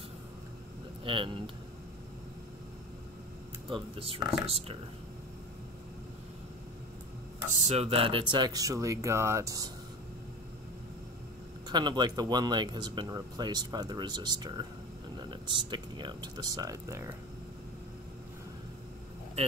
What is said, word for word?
the end of this resistor so that it's actually got kind of like the one leg has been replaced by the resistor, and then it's sticking out to the side there.